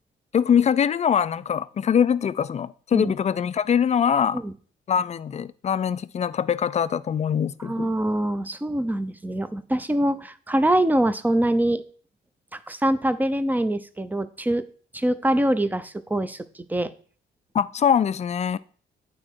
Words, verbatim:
よく見かけるのは、なんか、見かけるっていうか、その、テレビとかで見かけるのは、うん。ラーメンで、ラーメン的な食べ方だと思うんですけど。ああ、そうなんですね。いや、私も辛いのはそんなにたくさん食べれないんですけど、中、中華料理がすごい好きで、あ、そうなんですね。